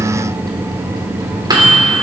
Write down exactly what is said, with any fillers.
(no speech)